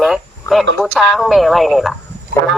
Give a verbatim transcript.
แม่แม่กับบูชาของแม่ไว้นี่ล่ะ